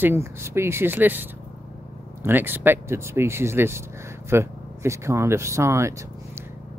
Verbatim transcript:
species list, an expected species list for this kind of site.